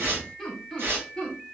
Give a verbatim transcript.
(no speech)